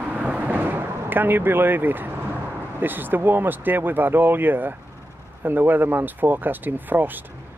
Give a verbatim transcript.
Can you believe it? This is the warmest day we've had all year, and the weatherman's forecasting frost.